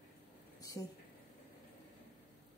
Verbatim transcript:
şey